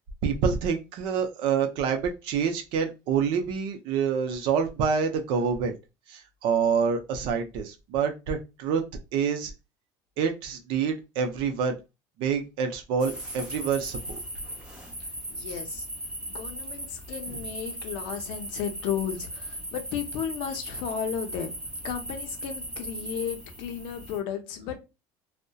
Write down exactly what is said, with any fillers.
People think uh, uh, climate change can only be uh, resolved by the government or a scientist, but the truth is it's need everyone, big and small, everyone's support. Yes, governments can make laws and set rules, but people must follow them. Companies can create cleaner products, but